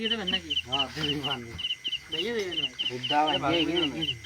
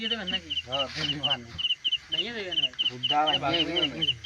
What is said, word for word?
দেবেন নাকি? হ্যাঁ দেবেন মানে দিয়ে দেবেন ভাই। বুদ্ধা ভাই